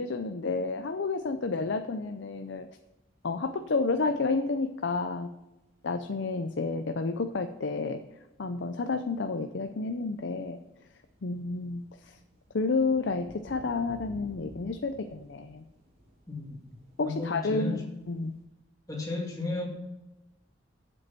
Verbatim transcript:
해줬는데 한국에서는 또 멜라토닌을 어, 합법적으로 사기가 힘드니까 나중에 이제 내가 미국 갈 때 한번 사다 준다고 얘기하긴 했는데 음, 블루라이트 차단하라는 얘기는 해줘야 되겠네. 음, 혹시 다른 제일, 음. 제일 중요한